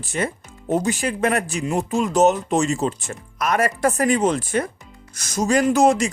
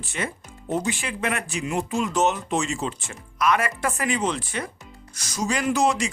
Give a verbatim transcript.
বলছে অভিষেক ব্যানার্জি নতুন দল তৈরি করছেন, আর একটা শ্রেণী বলছে শুভেন্দু অধিকারী